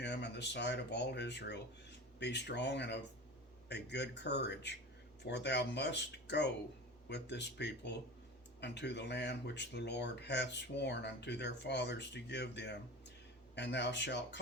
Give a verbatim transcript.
him and the side of all Israel. Be strong and of a good courage, for thou must go with this people unto the land which the Lord hath sworn unto their fathers to give them, and thou shalt